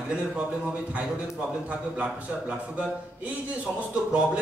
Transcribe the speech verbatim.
মাইগ্রেনের প্রবলেম হবে, থাইরয়েডের প্রবলেম থাকবে, ব্লাড প্রেশার, ব্লাড সুগার, এই যে সমস্ত প্রবলেম